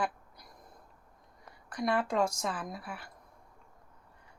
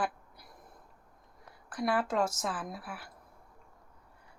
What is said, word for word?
คณะปลอดสารนะคะ